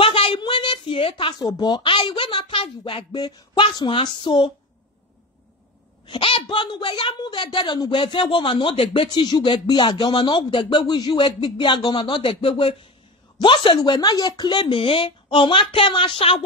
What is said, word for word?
But I mwene fie taso bon. I when I tell you work be was one so. Eh bon we ya move dead on we ve woman no de gbe ti ju work be agoma no de gbe wi ju work big be agoma no de gbe we. Vos we na ye claim eh on wa tema sha